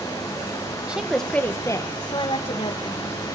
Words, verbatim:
Chick was pretty sick, so I left it open.